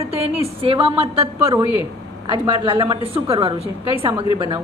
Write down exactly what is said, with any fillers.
તેની સેવામાં તત્પર હોઈએ. આજ મારા લાલા માટે શું કરવાનું છે, કઈ સામગ્રી બનાવું?